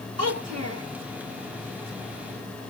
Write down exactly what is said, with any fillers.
Eight times.